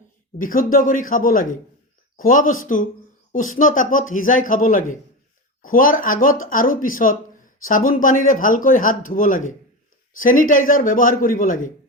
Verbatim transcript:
বিশুদ্ধ কৰি খাব লাগে। খোৱা বস্তু উষ্ণ তাপত সিজাই খাব লাগে। খোৱাৰ আগত আৰু পিছত চাবোন পানীৰে ভালকৈ হাত ধুব লাগে। চেনিটাইজাৰ ব্যৱহাৰ কৰিব লাগে।